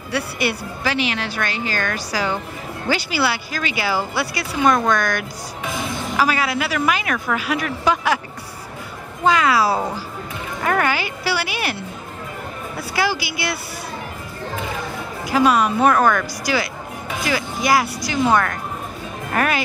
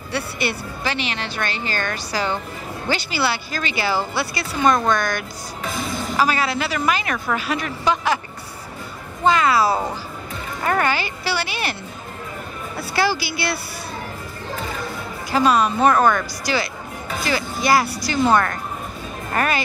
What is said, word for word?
This is bananas right here, so wish me luck. Here we go. Let's get some more words. Oh my God, another minor for a hundred bucks. Wow. All right, fill it in. Let's go, Genghis. Come on, more orbs. Do it. Do it. Yes, two more. All right.